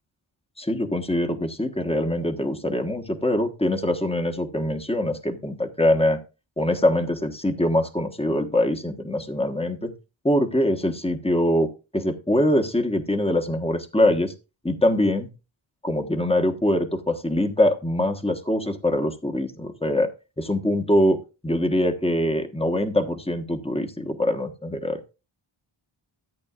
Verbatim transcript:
Sí, yo considero que sí, que realmente te gustaría mucho, pero tienes razón en eso que mencionas, que Punta Cana honestamente es el sitio más conocido del país internacionalmente, porque es el sitio que se puede decir que tiene de las mejores playas y también, como tiene un aeropuerto, facilita más las cosas para los turistas. O sea, es un punto, yo diría que noventa por ciento turístico para no exagerar.